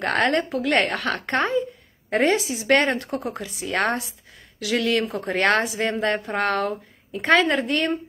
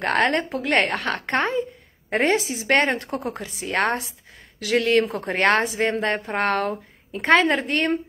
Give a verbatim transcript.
dajale, poglej, aha, kaj res izberem tako, kakor si jaz, želim, kakor jaz vem, da je prav, in kaj naredim,